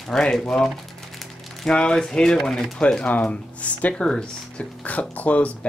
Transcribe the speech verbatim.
Alright, well, you know, I always hate it when they put um, stickers to c close